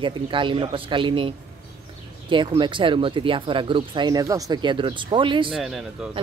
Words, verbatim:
Για την Κάλυμνο Πασχαλινή και έχουμε, ξέρουμε ότι διάφορα γκρουπ θα είναι εδώ στο κέντρο της πόλης. Ναι, ναι, ναι, το, το